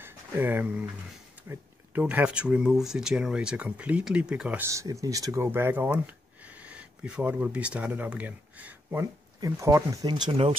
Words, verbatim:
Um, I don't have to remove the generator completely because it needs to go back on before it will be started up again. One important thing to note